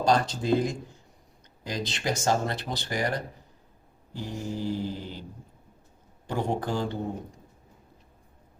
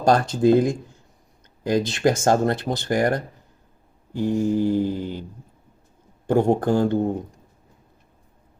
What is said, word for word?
parte dele é dispersado na atmosfera e provocando